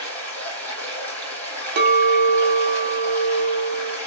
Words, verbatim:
(no speech)